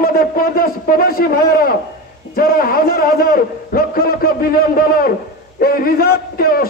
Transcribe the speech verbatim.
আমাদের প্রবাসী ভাইয়েরা যারা হাজার হাজার লক্ষ লক্ষ বিলিয়ন ডলার এই রিজার্ভকে